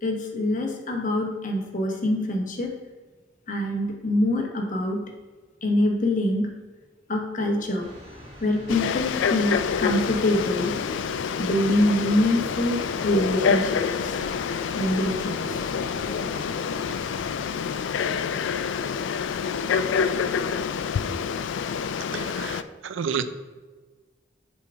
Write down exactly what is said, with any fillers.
It's less about enforcing friendship and more about enabling a culture where people feel comfortable building meaningful relationships when they choose.